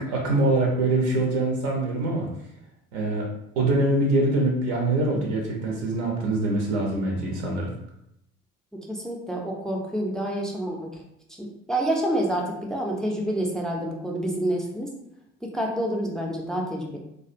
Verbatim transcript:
akımı olarak böyle bir şey olacağını sanmıyorum ama e, o döneme bir geri dönüp ya neler oldu gerçekten siz ne yaptınız demesi lazım bence insanların. Kesinlikle o korkuyu bir daha yaşamamak için. Ya yaşamayız artık bir daha ama tecrübeliyiz herhalde bu konu bizim neslimiz. Dikkatli oluruz bence daha tecrübeli.